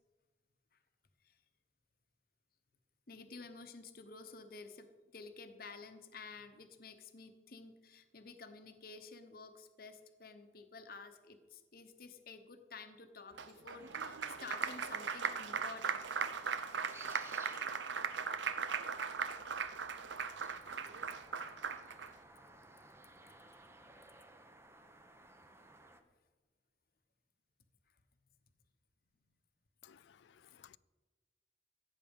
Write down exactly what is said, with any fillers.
negative emotions to grow, so there is a delicate balance, and which makes me think maybe communication works best when people ask, it's is this a good time to talk before starting something important.